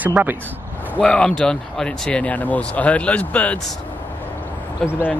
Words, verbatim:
Some rabbits. Well, I'm done. I didn't see any animals. I heard loads of birds over there.